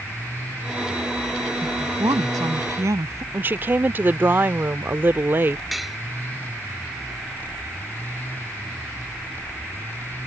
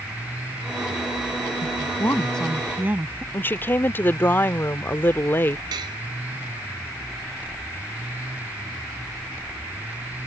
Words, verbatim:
Performance on the piano. When she came into the drawing room a little late,